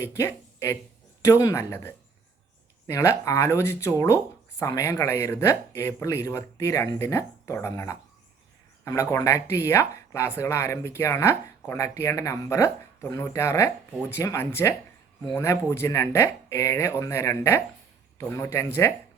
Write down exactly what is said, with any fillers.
ക്ക് ഏറ്റവും നല്ലത്. നിങ്ങൾ ആലോചിച്ചോളൂ, സമയം കളയരുത്. ഏപ്രിൽ ഇരുപത്തി രണ്ടിന് തുടങ്ങണം. നമ്മളെ കോൺടാക്റ്റ് ചെയ്യുക. ക്ലാസ്സുകൾ ആരംഭിക്കുകയാണ്. കോൺടാക്റ്റ് ചെയ്യേണ്ട നമ്പർ തൊണ്ണൂറ്റാറ് പൂജ്യം അഞ്ച് മൂന്ന് പൂജ്യം രണ്ട് ഏഴ് ഒന്ന് രണ്ട് തൊണ്ണൂറ്റഞ്ച്